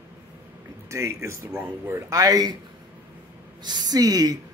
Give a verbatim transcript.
date is the wrong word. I see